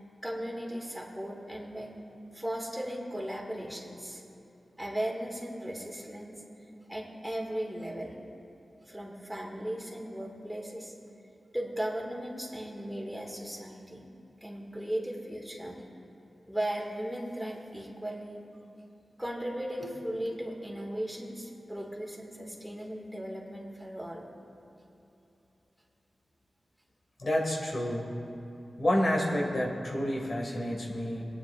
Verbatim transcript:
community support, and by fostering collaborations, awareness, and resilience at every level, from families and workplaces to governments and media society, can create a future where women thrive equally, contributing fully to innovations, progress, and sustainable development for all. That's true. One aspect that truly fascinates me